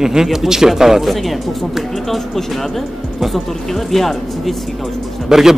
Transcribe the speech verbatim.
ichki qavati bo'lsa, to'qson to'rt kilo kauchuk qo'shiladi. to'qson to'rt kilo bir yarim sintetik kauchuk qo'shiladi.